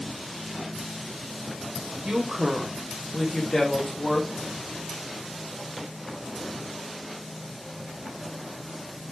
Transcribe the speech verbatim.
euchre with your devil's work.